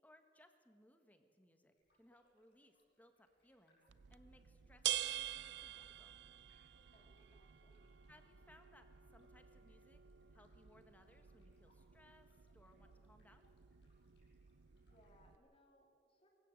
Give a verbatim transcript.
or just moving to music can help release built-up feelings and make stress difficult. Have you found that some types of music help you more than others when you feel stressed or want to calm down? Yeah.